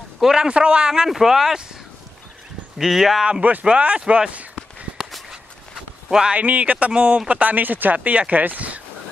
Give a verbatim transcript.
Kurang seruangan, bos. Giambus, bos, bos. Wah, ini ketemu petani sejati ya, guys.